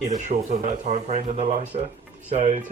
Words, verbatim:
in a shorter time frame than the Lysa. So